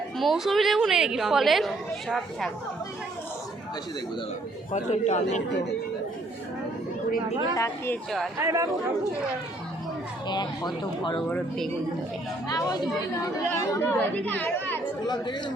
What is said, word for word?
মৌসুমী লেবু নেই নাকি ফলের? সব থাকবে। কত টমেটো পুকুরের দিকে তাকিয়ে চল। কত বড় বড় বেগুন ধরে।